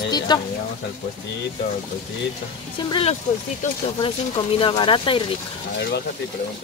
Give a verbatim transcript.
Puestito. Ya llegamos al puestito, al puestito. Siempre los puestitos te ofrecen comida barata y rica. A ver, bájate y pregunta.